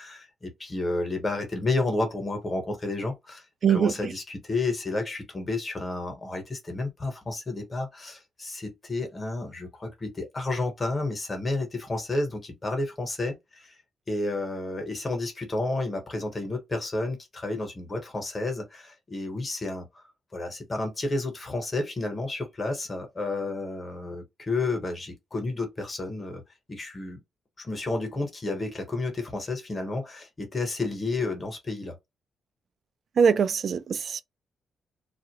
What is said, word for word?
Et puis, heu, les bars étaient le meilleur endroit pour moi pour rencontrer des gens, Mmh commencer à mh. discuter et c'est là que je suis tombé sur un en réalité, c'était même pas un Français au départ, c'était un je crois que lui était argentin, mais sa mère était française, donc il parlait français et heu et c'est en discutant, il m'a présenté à une autre personne qui travaillait dans une boîte française et oui, c'est un voilà, c'est par un petit réseau de Français finalement sur place, heu, que, bah, j'ai connu d'autres personnes, heu et que je suis je me suis rendu compte qu'il y avait que la communauté française finalement était assez liée, heu, dans ce pays-là. Ah d'accord, c'est c'est